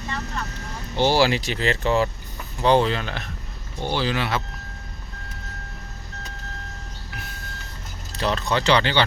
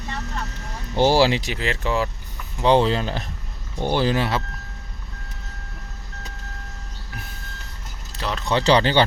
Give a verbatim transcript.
โอ้อันนี้ จี พี เอส ก็เว้าอยู่นั่นแหละโอ้อยู่นั่นครับจอดขอจอดนี่ก่อน